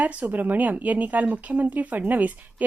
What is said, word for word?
R Subramaniam यांनी काल मुख्यमंत्री फडणवीस